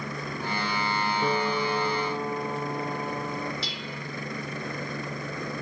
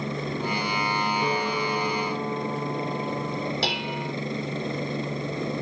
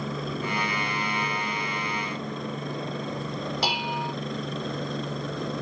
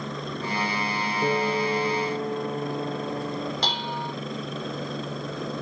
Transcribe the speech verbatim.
(no speech)